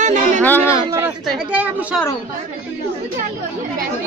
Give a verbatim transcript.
हाँ हाँ